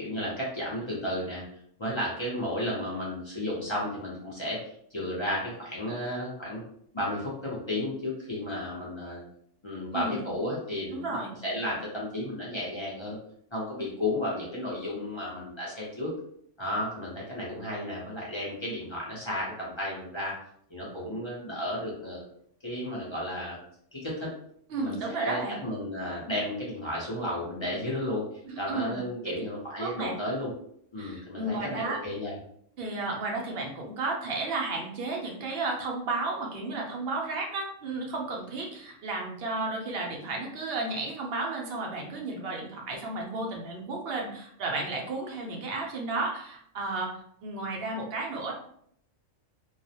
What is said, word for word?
kiểu như là, cắt giảm từ từ nè, với lại cái mỗi lần mà mình sử dụng xong thì mình cũng sẽ chừa ra cái khoảng, ơ, khoảng ba mươi phút tới một tiếng trước khi mà mình, ờ, ừm, vào giấc Ừm, ngủ á, thì đúng nó rồi. cũng sẽ làm cho tâm trí mình nó nhẹ nhàng hơn, nó hông có bị cuốn vào những cái nội dung mà mình đã xem trước. Đó, thì mình thấy cái này cũng hay nè, với lại đem cái điện thoại nó xa cái tầm tay mình ra thì nó cũng, ơ, đỡ được, ờ, cái mà, gọi là, cái kích thích. Ừm, Mình đúng rồi đó sẽ bạn. chắc mình, à, đem cái điện thoại xuống lầu mình để dưới đó luôn, cho nó, kiểu như, nó khỏi Tốt nè. đụng tới luôn. Ừm, thì mình thấy Ngoài cách này ô đó kê nha. thì, ờ, ngoài ra thì bạn cũng có thể là hạn chế những cái, ơ, thông báo mà, kiểu như là, thông báo rác á, ừm, không cần thiết, làm cho đôi khi là điện thoại nó cứ, ơ, nhảy cái thông báo lên, xong rồi bạn cứ nhìn vào điện thoại, xong bạn vô tình bạn vuốt lên, rồi bạn lại cuốn theo những cái app trên đó. Ờ, ngoài ra một cái nữa